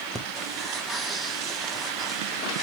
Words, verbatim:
(no speech)